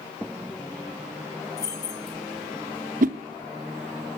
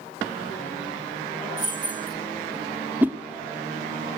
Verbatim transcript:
(no speech)